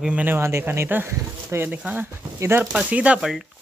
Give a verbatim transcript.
अभी मैंने वहाँ देखा नहीं था तो ये दिखा ना, इधर सीधा पलट